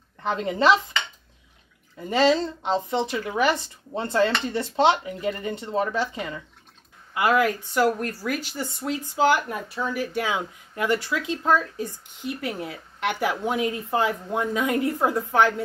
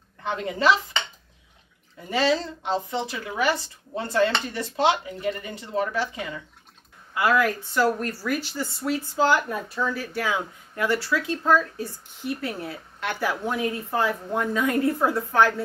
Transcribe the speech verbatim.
having enough, and then I'll filter the rest once I empty this pot and get it into the water bath canner. All right, so we've reached the sweet spot and I've turned it down. Now the tricky part is keeping it at that one eighty-five, one ninety for the five minutes.